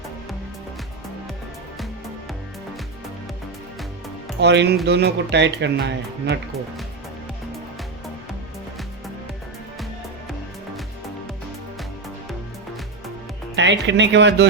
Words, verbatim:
और इन दोनों को टाइट करना है, नट को। टाइट करने के बाद दो